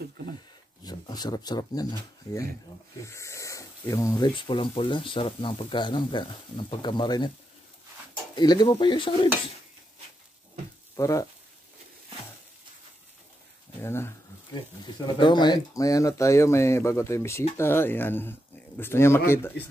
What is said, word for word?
Ang sarap-sarap niyan, ha. Ayan. Okay. Yung ribs pulang-pula, sarap ng pagka, ano, ng pagka-marinate. Ilagay mo pa yung isang ribs. Para, ayan na. Okay. Ito, may, may ano tayo, may bago tayong bisita. Ayan. Gusto niya makita.